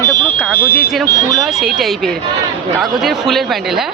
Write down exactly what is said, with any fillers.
এটা পুরো কাগজের যেরকম ফুল হয় সেই টাইপের, কাগজের ফুলের প্যান্ডেল। হ্যাঁ